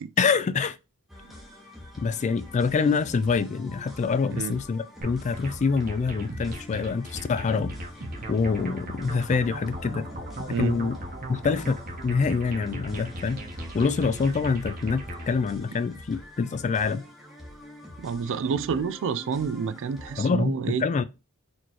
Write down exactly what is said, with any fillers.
بس يعني انا بتكلم انها نفس الفايب، يعني حتى لو اروق بس مم. نفس الفايب. انت هتروح سيوه الموضوع هيبقى مختلف شويه بقى، انت في الصحراء وسفاري وحاجات كده، مم. لكن مختلفة نهائي يعني عن عن ده، فاهم. والأقصر وأسوان طبعا أنت هناك بتتكلم عن مكان فيه تلت آثار العالم. آه، بالظبط. الأقصر الأقصر وأسوان مكان تحس إن طبعا هو إيه. بتتكلم عن